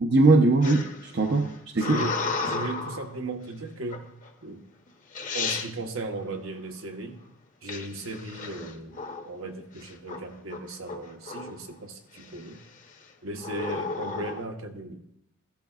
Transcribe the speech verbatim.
Dis-moi, dis-moi, oui, je t'entends, je t'écoute. Je je voulais tout simplement te dire que, heu, en ce qui concerne, on va dire, les séries, j'ai une série, heu, on va dire que j'ai regardée récemment aussi, je ne sais pas si tu connais, mais c'est Umbrella Academy.